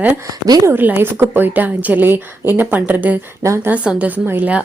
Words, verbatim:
வேற ஒரு லைஃபுக்கு போயிட்டா அஞ்சலி, என்ன பண்றது, நான் தான் சந்தோஷமா இல்லை,